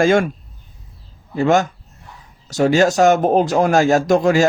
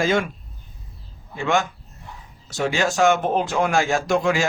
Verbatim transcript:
Ayun. Diba? So diha sa buog sa una, yadto ko diha